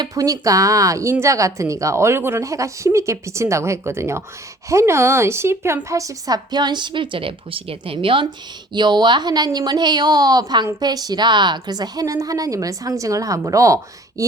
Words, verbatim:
보니까 인자 같으니까 얼굴은 해가 힘있게 비친다고 했거든요. 해는 시편 팔십사 편 십일 절에 보시게 되면 여호와 하나님은 해요 방패시라. 그래서 해는 하나님을 상징을 하므로